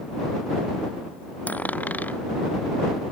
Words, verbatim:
(no speech)